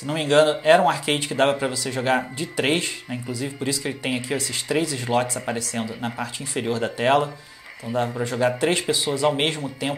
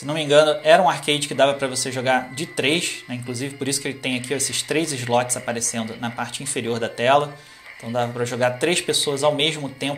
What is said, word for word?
Se não me engano, era um arcade que dava para você jogar de três, né? Inclusive por isso que ele tem aqui ó, esses três slots aparecendo na parte inferior da tela. Então dava para jogar três pessoas ao mesmo tempo